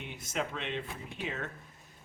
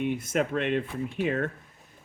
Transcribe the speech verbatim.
separated from here.